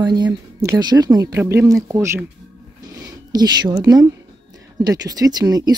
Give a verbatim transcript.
Для жирной и проблемной кожи. Еще одна для чувствительной и